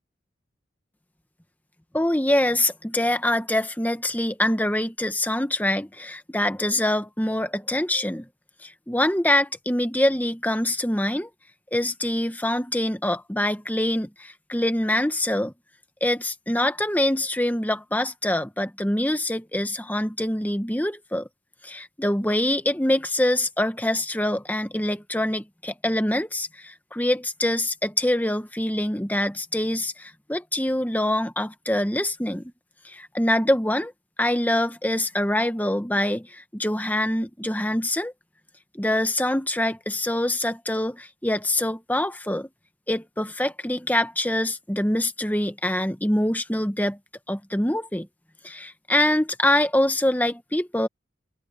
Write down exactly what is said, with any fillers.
Oh yes, there are definitely underrated soundtracks that deserve more attention. One that immediately comes to mind is The Fountain o- by Glenn, Glenn Mansell. It's not a mainstream blockbuster, but the music is hauntingly beautiful. The way it mixes orchestral and electronic ca- elements creates this ethereal feeling that stays with you long after listening. Another one I love is Arrival by Johan Johansson. The soundtrack is so subtle yet so powerful. It perfectly captures the mystery and emotional depth of the movie. And I also like people